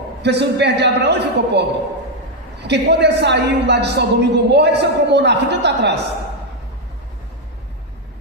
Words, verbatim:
A pessoa perde Abraão, onde ficou pobre? Porque quando ele saiu lá de Sodoma e Gomorra, ele se acomodou na frente e está atrás.